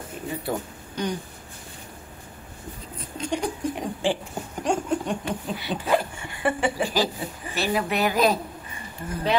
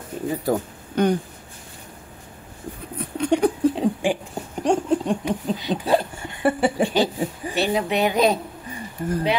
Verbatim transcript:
Ito. Mm. Sino bere?